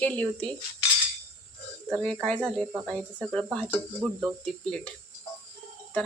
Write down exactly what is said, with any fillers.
केली होती. तर हे काय झाले बघा, इथे सगळं भाजीत बुडलं होती प्लेट. तर